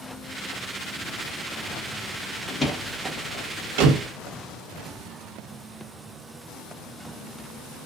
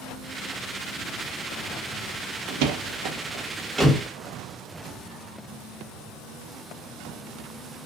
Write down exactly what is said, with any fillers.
(no speech)